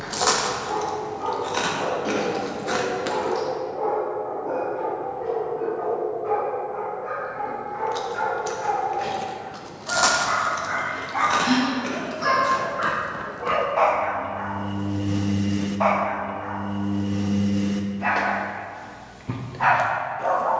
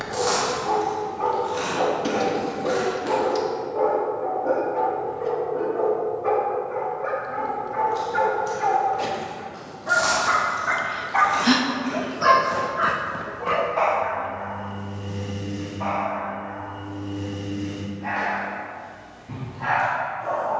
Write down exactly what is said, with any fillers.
(no speech)